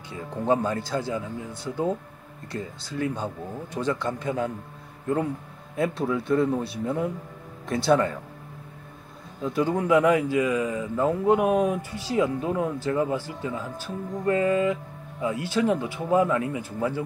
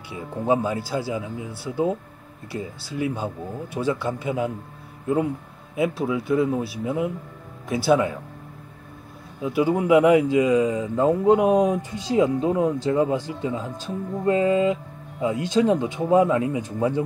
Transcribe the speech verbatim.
이렇게 공간 많이 차지 않으면서도 이렇게 슬림하고 조작 간편한 이런 앰프를 들여놓으시면은 괜찮아요. 더더군다나 이제 나온 거는 출시 연도는 제가 봤을 때는 한 천구백, 아, 이천 년도 초반 아니면 중반 정도